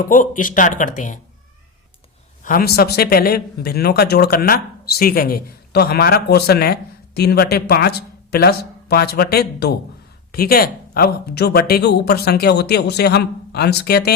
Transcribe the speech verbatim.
को स्टार्ट करते हैं। हम सबसे पहले भिन्नों का जोड़ करना सीखेंगे। तो हमारा क्वेश्चन है तीन बटे पाँच प्लस पाँच बटे दो। ठीक है, अब जो बटे के ऊपर संख्या होती है उसे हम अंश कहते हैं।